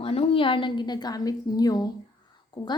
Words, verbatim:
Anong yarn ang ginagamit nyo, kung